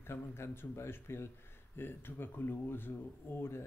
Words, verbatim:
Man kann zum Beispiel äh, Tuberkulose oder